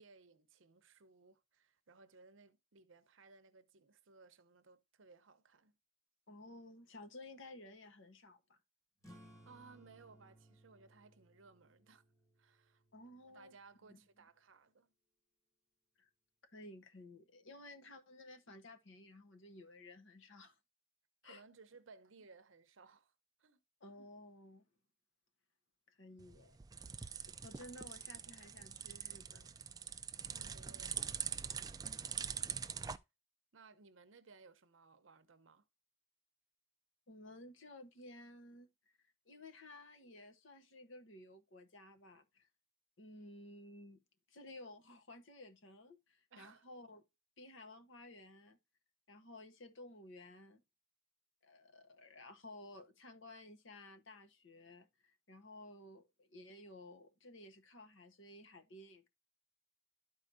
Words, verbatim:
电影情书，然后觉得那里边拍的那个景色什么的都特别好看。哦，小樽应该人也很少吧？啊，没有吧？其实我觉得它还挺热门的，哦，大家过去打卡的。可以可以，因为他们那边房价便宜，然后我就以为人很少。可能只是本地人很少。哦，可以耶。我真的，我下次还想去日本。那你们那边有什么玩的吗？我们这边，因为它也算是一个旅游国家吧，嗯，这里有环球影城，然后滨海湾花园，然后一些动物园，呃，然后参观一下大学，然后也有，这里也是靠海，所以海边也